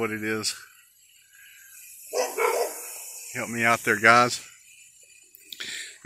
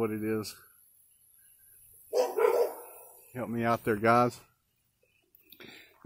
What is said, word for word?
what it is. Help me out there, guys.